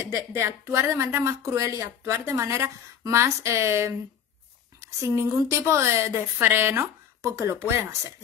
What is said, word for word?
de, de actuar de manera más cruel y actuar de manera más eh, sin ningún tipo de, de freno, porque lo pueden hacer.